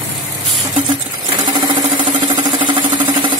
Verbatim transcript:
(no speech)